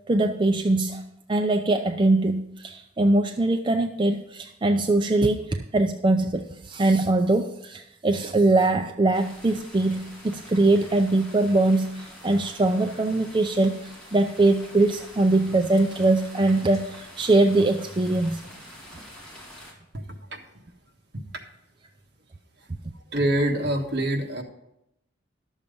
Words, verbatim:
to the patients and like a attentive, emotionally connected, and socially responsible. And although it's la- lack the speed, it's create a deeper bonds and stronger communication that builds on the present trust and uh, share the experience. Trade uh, played a